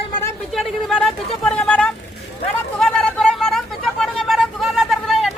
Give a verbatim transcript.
Madam பிச்சை எடுக்குது madam, பிச்சை போடுங்க மேடம். மேடம் சுகாதாரத்துறை மேடம் பிச்சை போடுங்க மேடம், சுகாதாரத்துறை